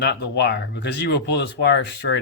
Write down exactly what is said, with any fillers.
not the wire, because you will pull this wire straight